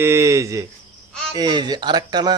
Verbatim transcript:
এই যে এই যে আরেকটা না